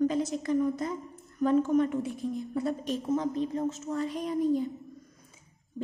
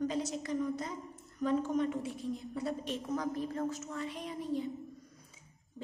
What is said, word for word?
हम पहले चेक करना होता है वन कोमा टू देखेंगे, मतलब ए coma B belongs to are है या नहीं है।